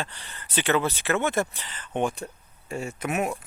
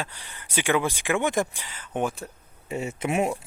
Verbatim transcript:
стільки роботи, стільки роботи. От. Тому